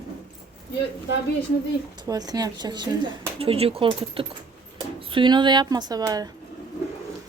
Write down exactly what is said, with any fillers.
Ya, daha bir yaşında değil. Tuvaletini yapacak şimdi. Çocuğu korkuttuk. Suyuna da yapmasa bari.